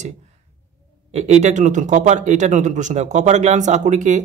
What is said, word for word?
এইটা একটা নতুন কপার, এইটা নতুন প্রশ্ন দেখো, কপার গ্ল্যান্স আকরিকে